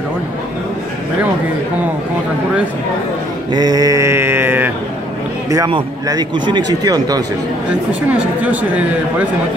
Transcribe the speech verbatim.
Pero bueno, veremos que, cómo, cómo transcurre eso. Eh, digamos, la discusión existió entonces. La discusión existió eh, por ese motivo.